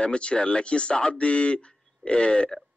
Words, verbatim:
ma jiraan laakiin saacadii